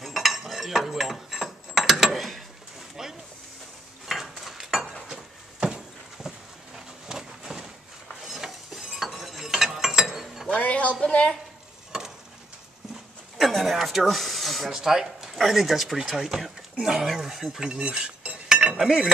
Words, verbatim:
Yeah, we will. Want any help in there? And then after. I think that's tight? I think that's pretty tight, yeah. No, they were, they were pretty loose. I may even